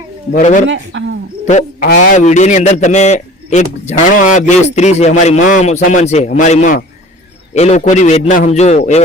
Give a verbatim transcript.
બરોબર. તો આ વિડીયો ની અંદર તમે એક જાણો, આ બે સ્ત્રી છે, અમારી માં સમાન છે, અમારી માં, એ લોકોની વેદના સમજો.